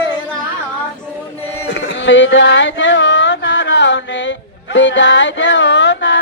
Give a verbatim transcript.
বিদায় দেও নারায়ণে, বিদায় দেও।